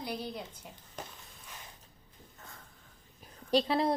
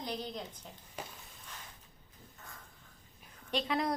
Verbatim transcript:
লেগে গেছে। এখানে